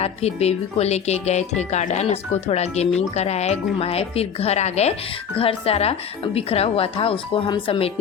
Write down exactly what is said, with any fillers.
बाद फिर बेबी को लेके गए थे गार्डन, उसको थोड़ा गेमिंग कराए, घुमाए, फिर घर आ गए। घर सारा बिखरा हुआ था, उसको हम समेट